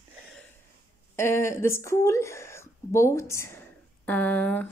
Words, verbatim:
Uh, the school bought uh,